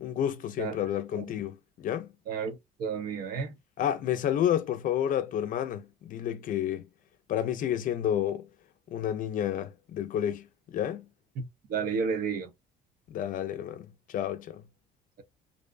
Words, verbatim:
Un gusto siempre Dale, hablar contigo, ¿ya? dale, todo mío, ¿eh? Ah, me saludas por favor a tu hermana. Dile que para mí sigue siendo una niña del colegio, ¿ya? Dale, yo le digo. Dale, hermano. Chao, chao.